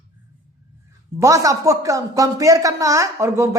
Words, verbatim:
बस आपको कंपेयर करना है और